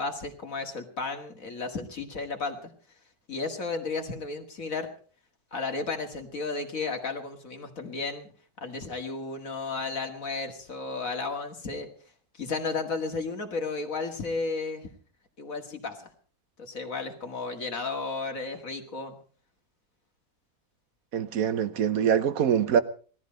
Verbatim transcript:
bases como eso, el pan, la salchicha y la palta. Y eso vendría siendo bien similar a la arepa en el sentido de que acá lo consumimos también al desayuno, al almuerzo, a la once. Quizás no tanto al desayuno, pero igual se igual sí pasa. Entonces igual es como llenador, es rico. Entiendo, entiendo. Y algo como un plato